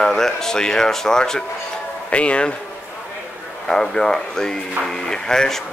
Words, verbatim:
Uh, that, see how she likes it. And I've got the hash